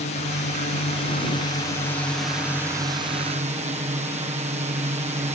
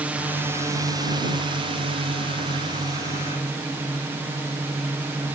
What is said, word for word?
(no speech)